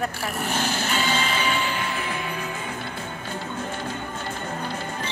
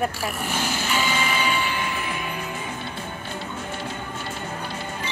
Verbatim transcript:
Depan.